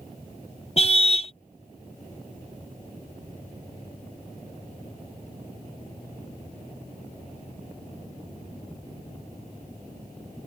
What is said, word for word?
(no speech)